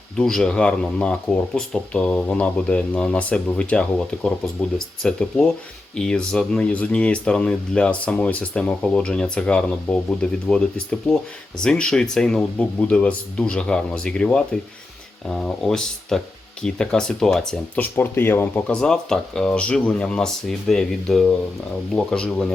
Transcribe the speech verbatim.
дуже гарно на корпус, тобто вона буде на себе витягувати, корпус буде це тепло. І з однієї, з однієї сторони для самої системи охолодження це гарно, бо буде відводитись тепло. З іншої цей ноутбук буде вас дуже гарно зігрівати. Ось такі, така ситуація. Тож порти я вам показав. Так, живлення в нас йде від блока живлення